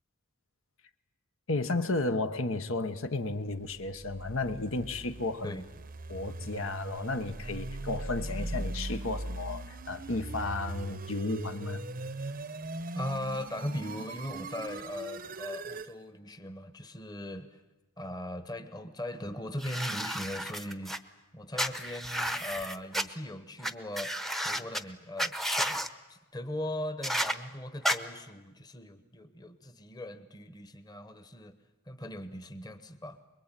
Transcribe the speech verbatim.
诶，上次我听你说你是一名留学生嘛，那你一定去过很多对。国家咯，那你可以跟我分享一下你去过什么呃地方游玩吗？啊、打个比如，因为我在呃呃欧洲留学嘛，就是啊、在欧在德国这边留学，所以我在那边啊也是有去过德国的每呃德国的蛮多个州属，就是有有有自己一个人旅旅行啊，或者是跟朋友旅行这样子吧。